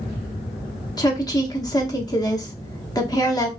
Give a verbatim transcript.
Chokichi consenting to this, the pair left